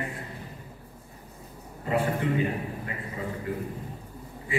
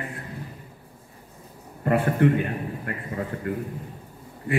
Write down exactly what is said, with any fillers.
prosedur ya, teks prosedur.